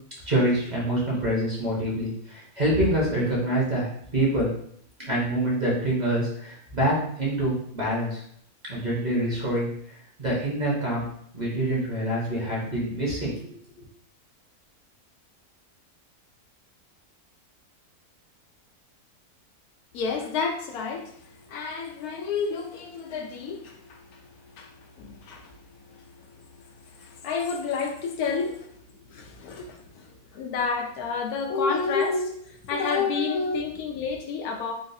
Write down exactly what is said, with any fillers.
cherish emotional presence more deeply, helping us recognize the people and moments that bring us back into balance and gently restoring the inner calm we didn't realize we had been missing. Yes, that's right. And when we look into the deep, I would like to tell that uh, the contrast I have been thinking lately about